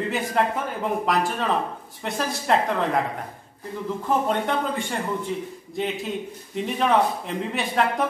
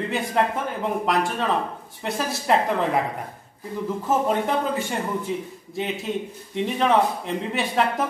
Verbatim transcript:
MBBS doctor एवं पांच जन स्पेशलिस्ट डाक्तर रहा कथा किंतु दुख परितापर विषय होची जे एठी तीन जन एमबीबीएस डाक्तर